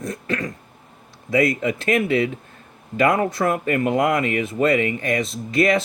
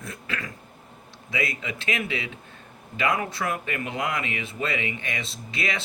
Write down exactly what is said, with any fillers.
They attended Donald Trump and Melania's wedding as guests